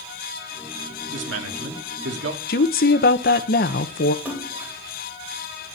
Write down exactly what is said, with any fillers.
This management has got... She would see about that now, for...